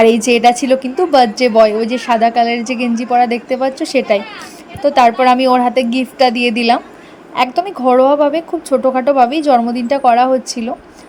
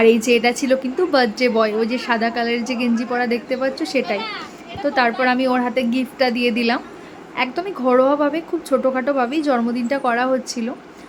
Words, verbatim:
আর এই যে এটা ছিল কিন্তু বার্থডে বয়, ওই যে সাদা কালারের যে গেঞ্জি পরা দেখতে পাচ্ছ সেটাই। তো তারপর আমি ওর হাতে গিফটটা দিয়ে দিলাম। একদমই ঘরোয়াভাবে খুব ছোটোখাটোভাবেই জন্মদিনটা করা হচ্ছিল।